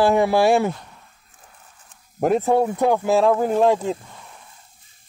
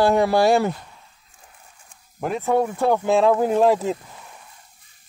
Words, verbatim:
Down here in Miami. But it's holding tough, man. I really like it.